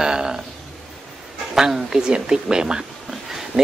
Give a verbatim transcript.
tăng cái diện tích bề mặt.